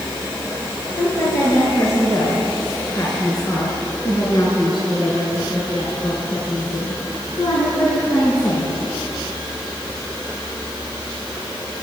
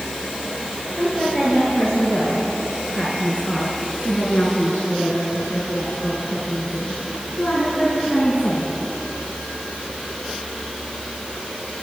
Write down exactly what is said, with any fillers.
Itu ada pertanyaan saya.